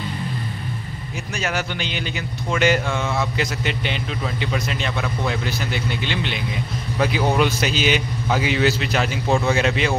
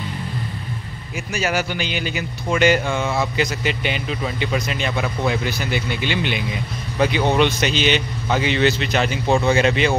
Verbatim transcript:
इतने ज़्यादा तो नहीं है, लेकिन थोड़े आप कह सकते हैं टेन टू ट्वेंटी परसेंट यहाँ पर आपको वाइब्रेशन देखने के लिए मिलेंगे। बाकी ओवरऑल सही है। आगे यूएसबी चार्जिंग पोर्ट वगैरह भी है।